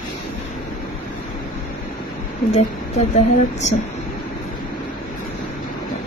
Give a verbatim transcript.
দেখতে দেখা যাচ্ছে।